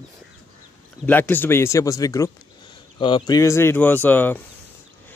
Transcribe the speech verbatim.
blacklisted by Asia Pacific Group. Uh, previously it was uh,